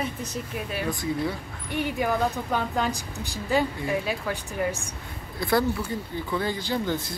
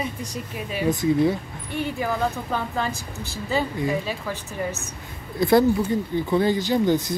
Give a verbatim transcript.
Teşekkür ederim. Nasıl gidiyor? İyi gidiyor valla, toplantıdan çıktım şimdi. İyi. Öyle koşturuyoruz. Efendim bugün konuya gireceğim de siz